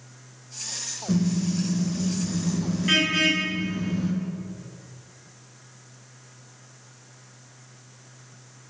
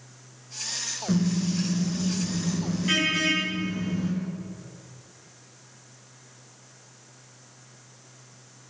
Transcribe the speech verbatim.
(no speech)